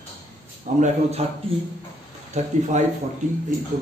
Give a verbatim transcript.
আমরা এখন thirty thirty five forty এই